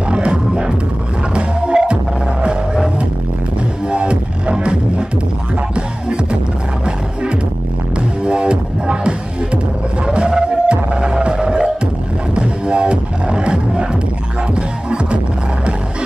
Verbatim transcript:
(no speech)